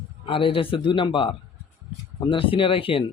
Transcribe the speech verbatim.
আর এটা হচ্ছে দুই নাম্বার, আপনারা চিনে রাখেন।